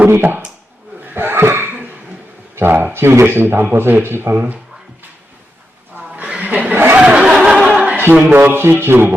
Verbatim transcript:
꿀이다. 자, 지우겠습니다. 한번 보세요, 칠판을. 지운 거 없이 지우고.